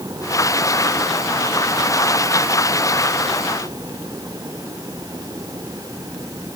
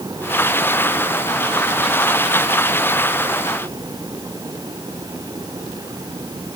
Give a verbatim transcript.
(no speech)